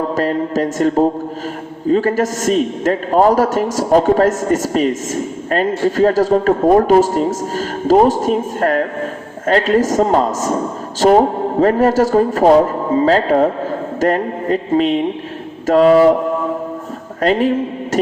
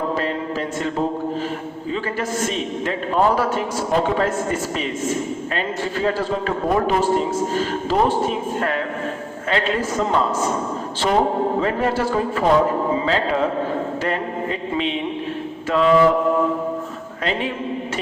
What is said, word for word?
pen, pencil, book, you can just see that all the things occupies space, and if you are just going to hold those things, those things have at least some mass. So when we are just going for matter, then it means the any